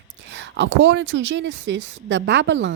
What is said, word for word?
According to Genesis, the Babylon